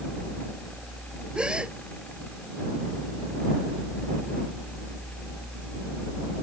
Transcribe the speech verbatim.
(no speech)